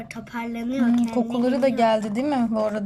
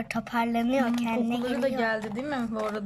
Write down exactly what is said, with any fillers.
Toparlanıyor hmm, kendine. Kokuları geliyor. Da geldi değil mi bu arada?